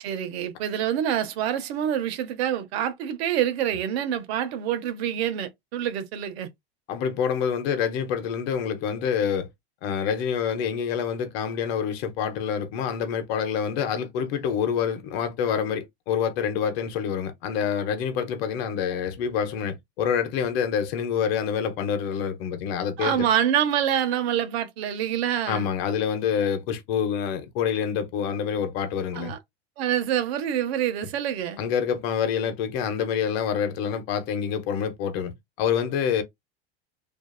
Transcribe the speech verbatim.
சரிங்க. இப்ப இதுல வந்து நான் சுவாரஸ்யமான ஒரு விஷயத்துக்காக காத்துக்கிட்டே இருக்கிறேன். என்னென்ன பாட்டு போட்டிருப்பீங்கன்னு. சொல்லுங்க, சொல்லுங்க. அப்படி போடும்போது வந்து ரஜினி படத்திலருந்து உங்களுக்கு வந்து அ ரஜினி வந்து எங்கெங்கெல்லாம் வந்து காமெடியான ஒரு விஷயம் பாட்டுலாம் இருக்குமோ, அந்த மாரி பாடல்கள வந்து அதில குறிப்பிட்ட ஒரு வரி வார்த்தை வர மாரி, ஒரு வார்த்தை, ரெண்டு வார்த்தைன்னு சொல்லி வருங்க. அந்த ரஜினி படத்தில பார்த்தீங்கன்னா, அந்த எஸ்பி பாலசுப்ரமணியன் ஒரு ஒரு இடத்துலயும் வந்து அந்த சிணுங்குவாரு, அந்த மாரிலாம் பண்ணுவாருலாம் இருக்கும் பார்த்தீங்களா? அத ஆமா. தேர்ந்தெடுத்து அண்ணாமலை, அண்ணாமலை பாட்டுல இல்லைங்களா? ஆமாங்க. அதில வந்து குஷ்பு அ கூடையில எந்த பூ அந்த மாரி ஒரு பாட்டு ஆ. வருங்க. அ ச புரியுது, புரியுது. சொல்லுங்க. அங்க இருக்க ப வரியெல்லாம் தூக்கி அந்த மாரி எல்லாம் வர இடத்துலலாம் பார்த்து எங்கெங்கேயோ போற மாரி போட்டுருவேன். அவர் வந்து